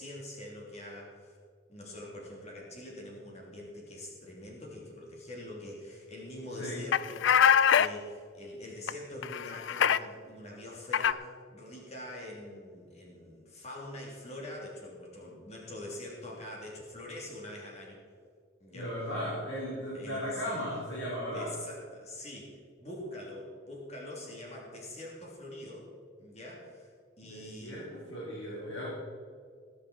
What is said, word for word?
ciencia en lo que haga. Nosotros, por ejemplo, acá en Chile tenemos un ambiente que es tremendo, que hay que proteger, lo que el mismo desierto, eh, el, el desierto es una, una biosfera rica en, en fauna y flora. De hecho, nuestro, nuestro desierto acá, de hecho, florece una vez al año. ¿Ya? De verdad, el de Atacama se llama, ¿verdad? Exacto, sí, búscalo, búscalo, se llama desierto florido, ¿ya? Y desierto florido, ¿ya?